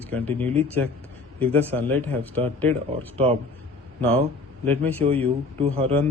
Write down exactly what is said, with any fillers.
Continually check if the sunlight have started or stopped. Now let me show you to run